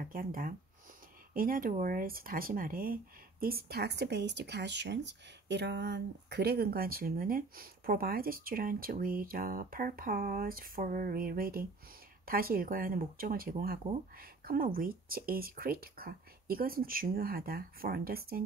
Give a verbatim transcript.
하게 한다. In other words, 다시 말해, these text-based questions, 이런 글에 근거한 질문은 provide student with a purpose for rereading. 다시 읽어야 하는 목적을 제공하고, comma which is critical. 이것은 중요하다 for understanding.